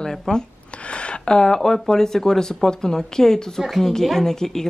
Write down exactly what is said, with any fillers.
Lepo. Uh, ove police gore su potpuno ok, tu su knjige i neke igre.